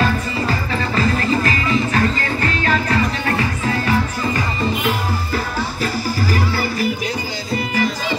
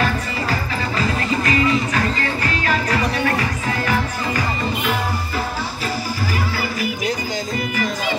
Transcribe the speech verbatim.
(no speech)